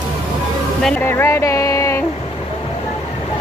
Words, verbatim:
Ready, ready.